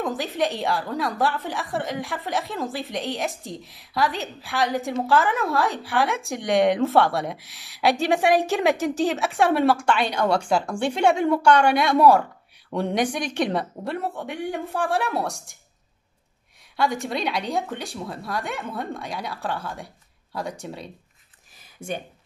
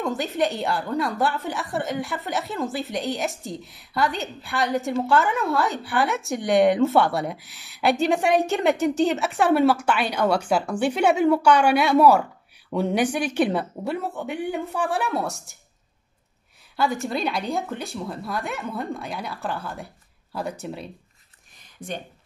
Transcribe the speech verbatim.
ونضيف له اي ار، وهنا نضاعف الاخر الحرف الاخير ونضيف له اي اس تي. هذه بحاله المقارنه وهاي بحاله المفاضله. عندي مثلا الكلمه تنتهي باكثر من مقطعين او اكثر، نضيف لها بالمقارنه مور وننزل الكلمه، وبالمفاضله موست. هذا التمرين عليها كلش مهم، هذا مهم يعني اقرا هذا هذا التمرين. زين،